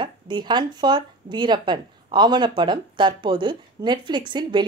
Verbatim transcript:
the hunt for Veerappan ஆவணப்படம் தற்போது நெட்ஃப்ளிக்ஸில் வெளி